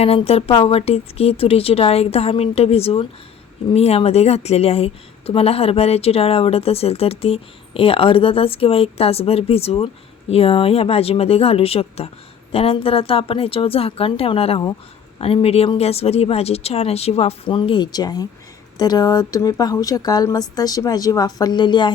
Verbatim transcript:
त्यानंतर पाववाटीची तुरीची डाळ एक दहा मिनटं भिजवून मी यामध्ये घातलेली आहे। तुम्हाला हरभऱ्याची डाळ आवडत असेल तर ती अर्धा तास किंवा एक तासभर भिजवून ह्या भाजीमध्ये घालू शकता। त्यानंतर आता आपण ह्याच्यावर झाकण ठेवणार आहोत आणि मीडियम गॅसवर ही भाजी छान अशी वाफवून घ्यायची आहे। तर तुम्ही पाहू शकाल मस्त अशी भाजी वाफवलेली आहे।